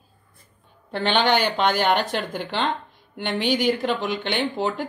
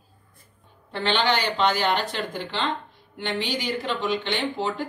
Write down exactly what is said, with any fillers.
இப்போ மிளகாயை பாதி அரைச்சி எடுத்துருக்கோம். இந்த மீதி இருக்கிற பொருட்களையும் போட்டு